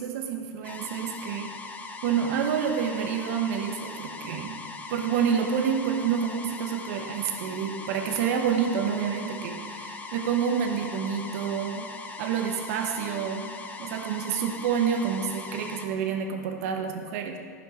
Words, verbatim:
esas influencers que, bueno, algo de lo que mi marido me dice, porque, porque bueno, y lo ponen poniendo como música súper, este, para que se vea bonito, ¿no? Obviamente que me pongo un mandijonito, hablo despacio, o sea, como se supone o como se cree que se deberían de comportar las mujeres.